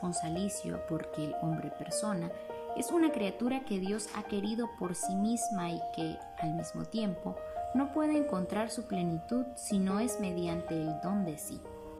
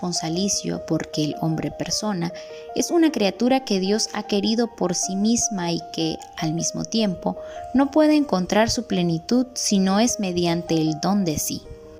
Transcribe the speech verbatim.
con salicio, porque el hombre persona es una criatura que Dios ha querido por sí misma y que, al mismo tiempo, no puede encontrar su plenitud si no es mediante el don de sí.